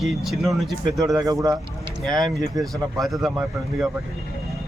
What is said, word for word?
ఈ చిన్న నుంచి పెద్దోడి దాకా కూడా న్యాయం చేయాల్సిన బాధ్యత మాపై ఉంది కాబట్టి